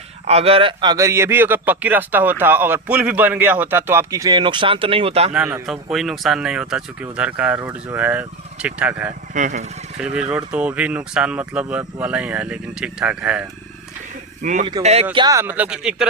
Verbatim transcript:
अगर अगर ये भी अगर पक्की रास्ता होता, अगर पुल भी बन गया होता तो आपकी नुकसान तो नहीं होता? ना ना, तो कोई नुकसान नहीं होता, चूँकि उधर का रोड जो है ठीक ठाक है। फिर भी रोड तो भी नुकसान मतलब वाला ही है, लेकिन ठीक ठाक है। क्या मतलब कि एक तरह